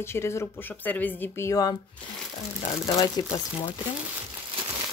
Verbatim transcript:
через Рупушоп сервис ди пи ю а. Так, давайте посмотрим.